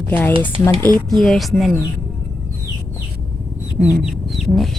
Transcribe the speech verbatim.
Guys, mag eight years na ni. Hmm.